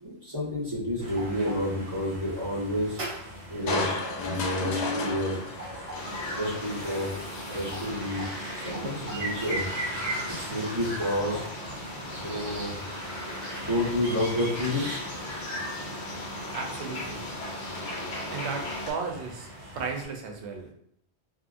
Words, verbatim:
Something cities truly about because they always present and never appear just to talk, just to be. Sometimes nature simply pause. So, don't you love the feeling? Absolutely. And that pause is priceless as well.